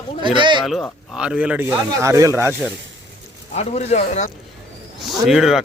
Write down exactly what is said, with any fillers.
ఈ రకాలు ఆరు వేలు అడిగారు, ఆరు వేలు రాశారు. సీడ్ రకం